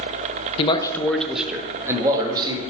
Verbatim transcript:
He marched towards Worcester, and Waller received